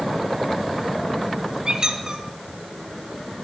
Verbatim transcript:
(no speech)